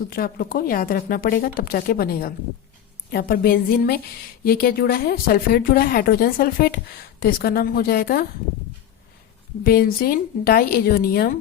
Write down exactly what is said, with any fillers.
सूत्र आप लोग को याद रखना पड़ेगा, तब जाके बनेगा। यहाँ पर बेंजीन में ये क्या जुड़ा है, सल्फेट जुड़ा है, हाइड्रोजन सल्फेट, तो इसका नाम हो जाएगा बेंजीन डाइएजोनियम